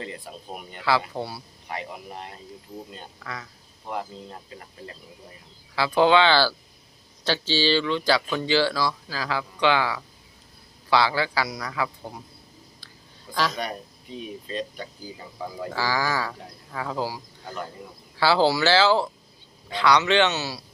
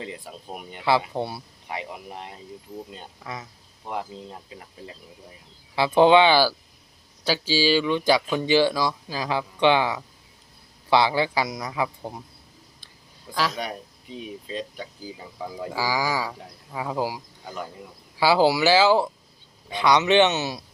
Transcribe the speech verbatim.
เหลือสังคมเนี่ยครับผมขายออนไลน์ YouTube เนี่ยอ่าเพราะว่ามีงานเป็นหลักเป็นแหล่งด้วยครับครับเพราะว่าจักรีรู้จักคนเยอะเนาะนะครับก็ฝากแล้วกันนะครับผมอ่ะได้ที่เฟซจักรีแบ่งปันรอยยิ้มอ่าครับผมอร่อยแน่นอนครับผมแล้วถามเรื่อง